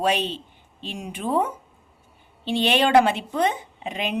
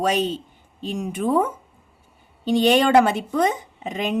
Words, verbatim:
y into இனி a யோட மதிப்பு ரெண்டு